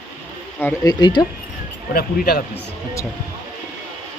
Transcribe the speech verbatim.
আর এইটা ওটা কুড়ি টাকা পিস। আচ্ছা